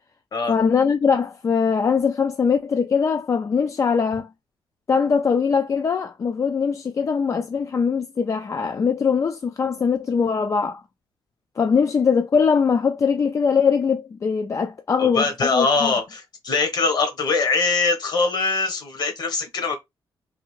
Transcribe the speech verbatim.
اه. فان انا اغرق في انزل خمسة متر كده، فبنمشي على تندة طويلة كده، المفروض نمشي كده، هم قاسمين حمام السباحة متر ونص وخمسة متر ورا بعض. فبنمشي انت ده كل لما احط رجلي كده الاقي رجلي ب- بقت وبقى اغوط ده اغوط. اه تلاقي كده الارض وقعت خالص، ولقيت نفسك كده